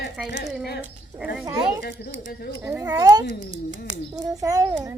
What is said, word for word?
ใส่ดื้อแม่ใส่ดื้อดื้อใส่